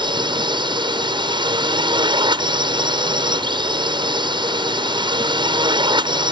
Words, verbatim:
(no speech)